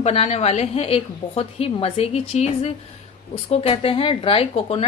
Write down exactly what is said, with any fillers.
बनाने वाले हैं एक बहुत ही मजे की चीज, उसको कहते हैं ड्राई कोकोनट